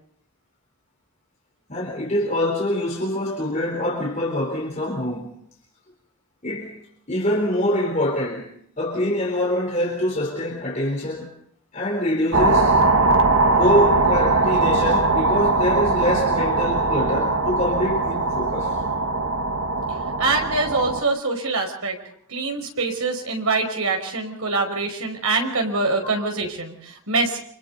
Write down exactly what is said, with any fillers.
And it is also useful for students or people working from home. It even more important. A clean environment helps to sustain attention and reduces procrastination because there is less mental clutter to complete with focus. And there's also a social aspect. Clean spaces invite reaction, collaboration, and conver- uh, conversation. Mess